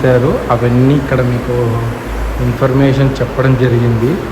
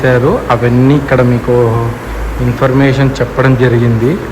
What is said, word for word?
అవన్నీ ఇక్కడ మీకు ఇన్ఫర్మేషన్ చెప్పడం జరిగింది.